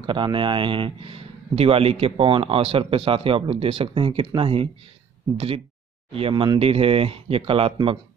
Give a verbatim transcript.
कराने आए हैं। दिवाली के पावन अवसर पर साथियों आप लोग देख सकते हैं कितना ही दृढ़ यह मंदिर है। ये कलात्मक